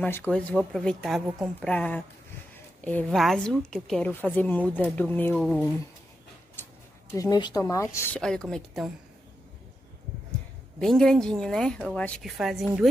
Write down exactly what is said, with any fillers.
umas coisas, vou aproveitar, vou comprar é, vaso, que eu quero fazer muda do meu, dos meus tomates. Olha como é que estão. Bem grandinho, né? Eu acho que fazem duas